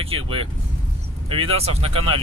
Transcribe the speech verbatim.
Таких бы видосов на канале